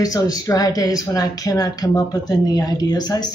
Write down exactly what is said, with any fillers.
Those dry days when I cannot come up with any ideas, I